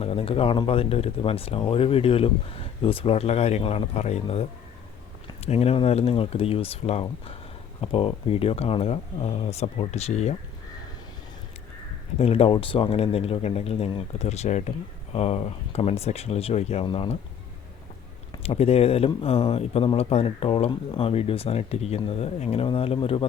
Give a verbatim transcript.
നിങ്ങൾക്ക് കാണുമ്പോൾ അതിൻ്റെ ഒരു ഇത് മനസ്സിലാവും. ഓരോ വീഡിയോയിലും യൂസ്ഫുൾ ആയിട്ടുള്ള കാര്യങ്ങളാണ് പറയുന്നത്. എങ്ങനെ വന്നാലും നിങ്ങൾക്കിത് യൂസ്ഫുൾ ആവും. അപ്പോൾ വീഡിയോ കാണുക, സപ്പോർട്ട് ചെയ്യുക. എന്തെങ്കിലും ഡൗട്ട്സോ അങ്ങനെ എന്തെങ്കിലുമൊക്കെ ഉണ്ടെങ്കിൽ നിങ്ങൾക്ക് തീർച്ചയായിട്ടും കമൻറ്റ് സെക്ഷനിൽ ചോദിക്കാവുന്നതാണ്. അപ്പോൾ ഇത് ഏതായാലും ഇപ്പോൾ നമ്മൾ പതിനെട്ടോളം വീഡിയോസാണ് ഇട്ടിരിക്കുന്നത്. എങ്ങനെ വന്നാലും ഒരു